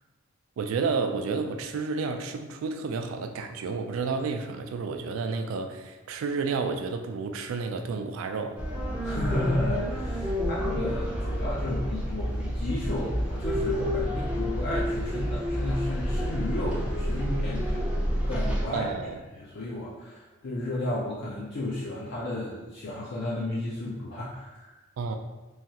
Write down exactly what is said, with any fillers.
我觉得，我觉得我吃日料吃不出特别好的感觉，我不知道为什么。就是我觉得那个吃日料，我觉得不如吃那个炖五花肉。它那个主要就是比我比鸡肉，就是我本身就不爱吃生的，生的生生鱼肉、生鱼片这些，我个人不爱吃这些，所以我日日料我可能就喜欢它的，喜欢喝它的米鸡 soup 吧。嗯。